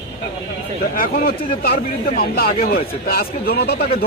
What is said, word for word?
এখন হচ্ছে যে তার বিরুদ্ধে মামলা আগে হয়েছে, তা আজকে জনতা তাকে